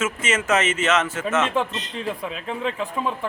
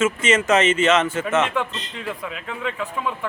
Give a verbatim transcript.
ತೃಪ್ತಿ ಅಂತ ಇದೆಯಾ ಅನ್ಸುತ್ತಾ? ಖಂಡಿತ ತೃಪ್ತಿ ಇದೆ ಸರ್, ಯಾಕಂದರೆ ಕಸ್ಟಮರ್